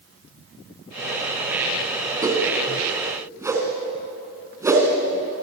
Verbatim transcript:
(no speech)